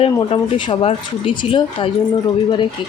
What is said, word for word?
মোটামুটি সবার ছুটি ছিল, তাই জন্য রবিবারে কেক